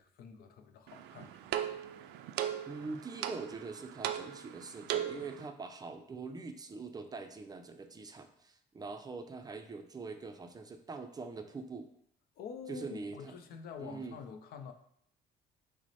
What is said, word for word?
风格特别的好看。嗯，第一个我觉得是它整体的设计，因为它把好多绿植物都带进了整个机场，然后它还有做一个好像是倒装的瀑布。哦，就是你我之前在网上有看到。嗯